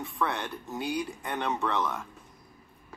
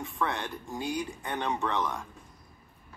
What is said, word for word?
Fred need an umbrella.